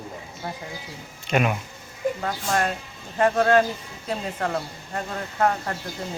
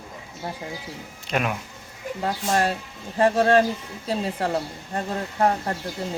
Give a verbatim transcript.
বাসায় ছিল। কেন? বাস মায় হ্যাঁ করে আমি কেমনে চালাবো, হ্যাঁ করে খাওয়া খাদ্য কেমনে